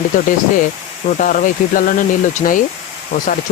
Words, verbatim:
బండితో వేస్తే నూట అరవై ఫీట్లలోనే నీళ్ళు వచ్చినాయి. ఒకసారి